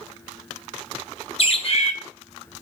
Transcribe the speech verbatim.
(no speech)